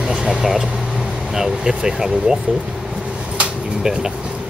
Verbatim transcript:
That's not bad. Now, if they have a waffle, even better.